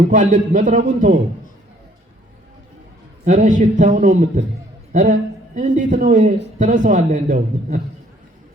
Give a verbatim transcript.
እንኳን ልብ መጥረቁን ተው። ኧረ ሽታው ነው የምትል ኧረ እንዴት ነው ትረሳዋለህ እንደው